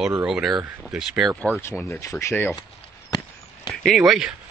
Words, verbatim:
Motor over there, the spare parts one that's for sale. Anyway,